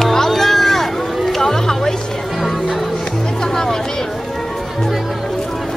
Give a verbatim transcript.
好了，走了好危险，会撞到妹妹。